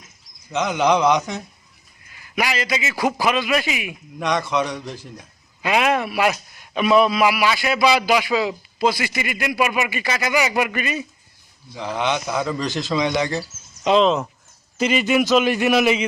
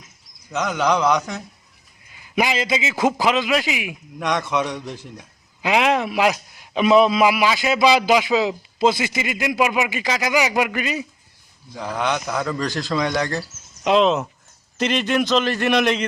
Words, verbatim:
লাভ আছে না, এতে কি খুব খরচ বেশি? না, খরচ বেশি না। হ্যাঁ, মাস মাসে বা দশ পঁচিশ তিরিশ দিন পর পর কি কাটা যায় একবার করে? না, তারও বেশি সময় লাগে। ও, তিরিশ দিন চল্লিশ দিনও লেগে